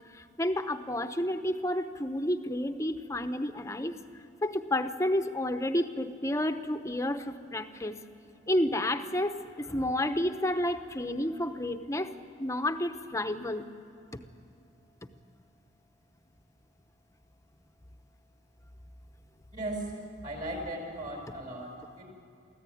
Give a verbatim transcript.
When the opportunity for a truly great deed finally arrives, such a person is already prepared through years of practice. In that sense, small deeds are like training for greatness, not its rival. Yes, I like that thought a lot. It